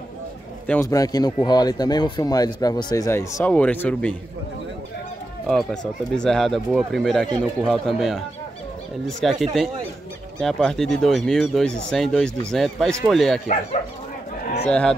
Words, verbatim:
Tem uns branquinhos no curral ali também, vou filmar eles pra vocês aí. Só o ouro de surubim. Ó, pessoal, tá bezerrada boa, primeira aqui no curral também, ó. Ele disse que aqui tem, tem a partir de dois mil, dois mil e cem, dois mil e duzentos, pra escolher aqui, ó. Bezerrada